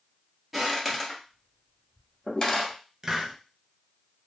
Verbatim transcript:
(no speech)